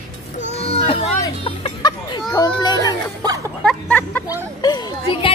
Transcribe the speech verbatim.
I won. Complaining.